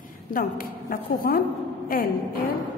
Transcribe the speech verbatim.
Donc, la couronne, elle, elle,